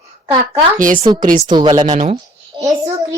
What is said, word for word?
యేసుక్రీస్తు వలనను